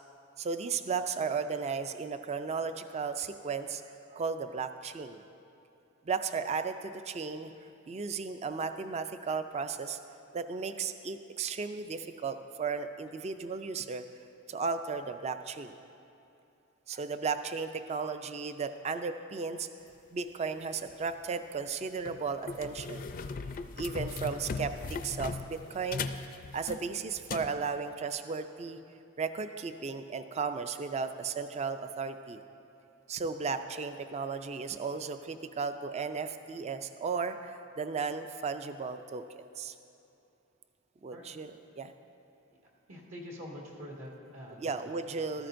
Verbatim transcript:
So these blocks are organized in a chronological sequence called the blockchain. Blocks are added to the chain using a mathematical process that makes it extremely difficult for an individual user to alter the blockchain. So the blockchain technology that underpins Bitcoin has attracted considerable attention, even from skeptics of Bitcoin as a basis for allowing trustworthy record keeping and commerce without a central authority. So blockchain technology is also critical to N F Ts or the non-fungible tokens. Would you, yeah, Yeah, thank you so much for that. Um, yeah, would you